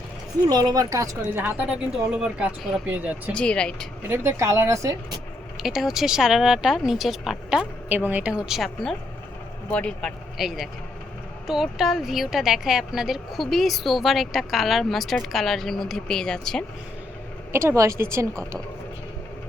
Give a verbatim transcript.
ফুল all over কাজ করে, যে হাতাটা কিন্তু অল ওভার কাজ করা পেয়ে যাচ্ছে। জি রাইট। এটার ভিতরে কালার আছে, এটা হচ্ছে সারারাটা নিচের পাটটা এবং এটা হচ্ছে আপনার বডির পার্ট। এই দেখেন টোটাল ভিউটা দেখায় আপনাদের, খুবই সোভার একটা কালার, মাস্টার্ড কালারের মধ্যে পেয়ে যাচ্ছেন। এটার বয়স দিচ্ছেন কত?